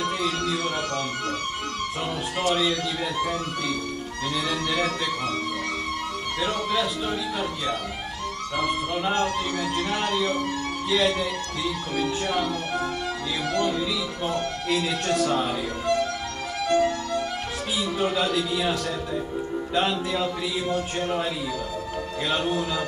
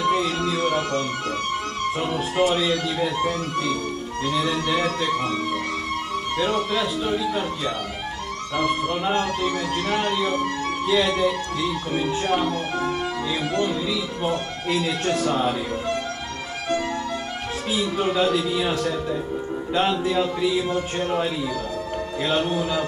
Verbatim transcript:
il mio racconto. Sono storie divertenti che ne renderete conto. Però presto ripartiamo. L'astronauta immaginario chiede che incominciamo e un buon ritmo è necessario. Spinto da divina sete, Dante al primo cielo arriva, che la luna